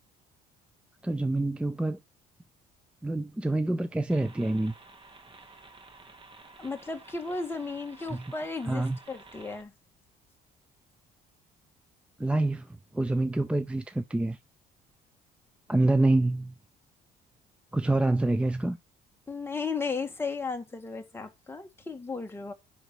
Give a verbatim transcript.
तो जमीन के ऊपर, मतलब जमीन के ऊपर कैसे रहती है, आई मीन? मतलब कि वो जमीन के ऊपर हाँ, एग्जिस्ट करती है। लाइफ वो जमीन के ऊपर एग्जिस्ट करती है, अंदर नहीं? कुछ और आंसर है क्या इसका? नहीं नहीं, सही आंसर है वैसे आपका, ठीक बोल रहे हो आप।